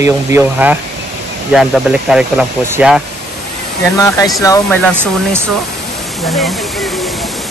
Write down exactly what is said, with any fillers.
yung view ha. Yan, babalik tayo ko lang po siya. Yan mga kaislaw, may lansunis oh. Yan oh.